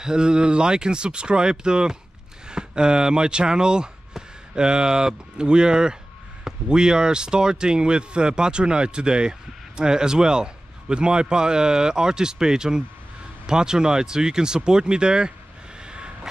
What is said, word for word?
like and subscribe the uh, my channel. Uh, we are we are starting with uh, Patreon today uh, as well, with my uh, artist page on Patreon, so you can support me there.